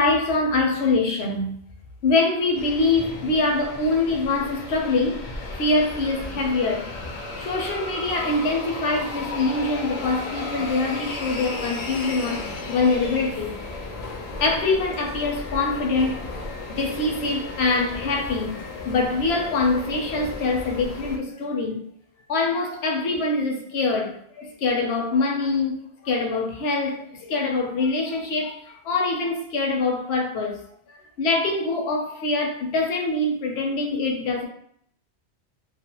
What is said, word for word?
Lives on isolation. When we believe we are the only ones struggling, fear feels heavier. Social media intensifies this illusion because people rarely show their confusion or vulnerability. Everyone appears confident, decisive, and happy, but real conversations tells a different story. Almost everyone is scared, scared about money, scared about health, scared about relationships, or even scared about purpose. Letting go of fear doesn't mean pretending it does